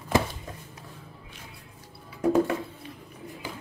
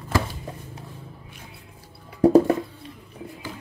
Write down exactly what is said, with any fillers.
(no speech)